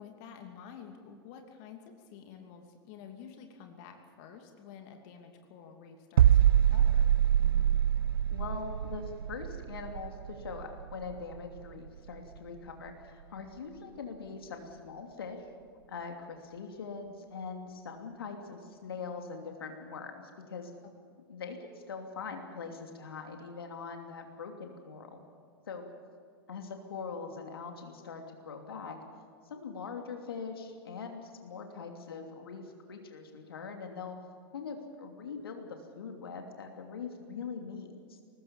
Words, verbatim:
With that in mind, what kinds of sea animals, you know, usually come back first when a damaged coral reef starts to recover? Well, the first animals to show up when a damaged reef starts to recover are usually going to be some small fish, uh, crustaceans, and some types of snails and different worms because Oh, they can still find places to hide even on that broken coral. So, as the corals and algae start to grow back, some larger fish and s- more types of reef creatures return and they'll kind of rebuild the food web that the reef really needs.